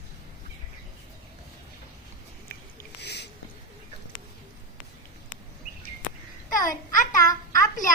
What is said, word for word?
तर आता आपल्या